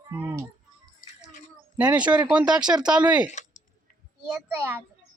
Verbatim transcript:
ज्ञानेश्वरी कोणतं अक्षर चालू आहे?